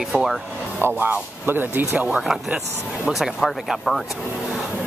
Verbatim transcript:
Before. Oh wow, look at the detail work on this. It looks like a part of it got burnt.